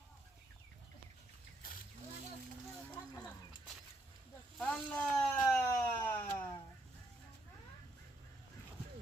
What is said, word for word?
আল্লাহ